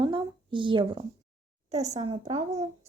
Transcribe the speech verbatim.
євро. Те саме правило